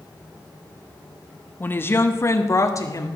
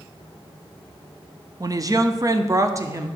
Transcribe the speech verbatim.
When his young friend brought to him